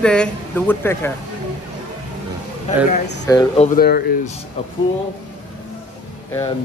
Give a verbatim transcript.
Today, the woodpecker. Hi, guys. And over there is a pool and